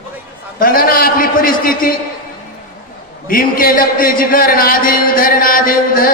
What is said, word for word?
बघा ना आपली परिस्थिती. भीम के लगते जिगर ना दे उधर ना दे उधर.